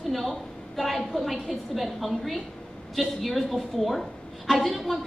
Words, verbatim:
to know that I had put my kids to bed hungry just years before. I didn't want